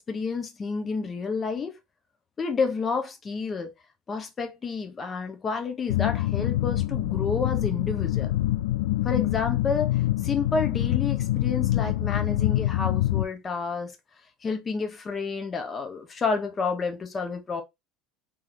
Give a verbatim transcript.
experience thing in real life, we develop skill, perspective, and qualities that help us to grow as individual. For example, simple daily experience like managing a household task, helping a friend uh, solve a problem to solve a problem,